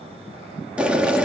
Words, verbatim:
(no speech)